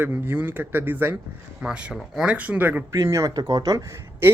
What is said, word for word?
Unique একটা design, মাশাআল্লাহ অনেক সুন্দর একটা প্রিমিয়াম একটা কটন।